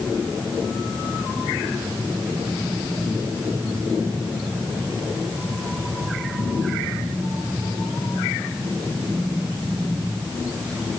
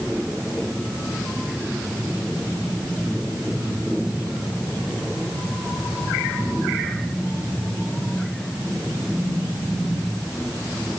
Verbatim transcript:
(no speech)